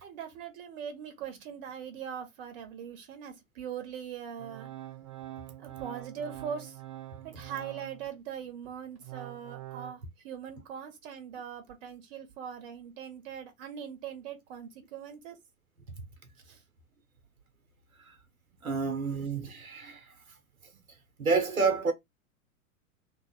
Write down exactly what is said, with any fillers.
It definitely made me question the idea of a revolution as purely uh, a positive force. It highlighted the immense uh, uh, human cost and the potential for intended, unintended consequences. Um, that's the